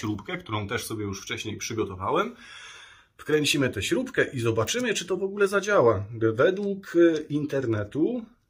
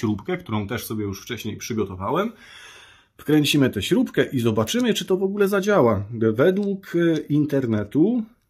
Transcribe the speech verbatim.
śrubkę, którą też sobie już wcześniej przygotowałem. Wkręcimy tę śrubkę i zobaczymy, czy to w ogóle zadziała. Według internetu